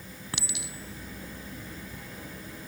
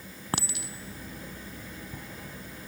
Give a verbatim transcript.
(no speech)